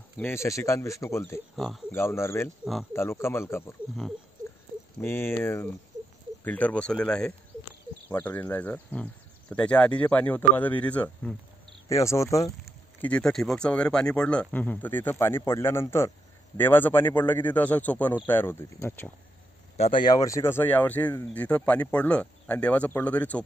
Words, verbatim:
मी शशिकांत विष्णू कोलते, गाव नरवेल, तालुका मलकापूर. मी filter बसवलेलं आहे water एनालायझर. तर त्याच्या आधी जे पाणी होतं माझं विहिरीचं ते असं होतं की जिथं ठिबकचं वगैरे पाणी पडलं तर तिथं पाणी पडल्यानंतर देवाचं पाणी पडलं की तिथं असं चोपण होत तयार होते. अच्छा. तर आता यावर्षी कसं, यावर्षी जिथं पाणी पडलं आणि देवाचं पडलं तरी चोप